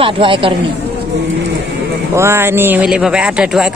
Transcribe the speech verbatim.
Dua ekor nih. Wah, nih milik Bapak ada dua ekor.